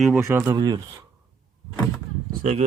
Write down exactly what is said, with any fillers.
Suyu boşaltabiliyoruz. Size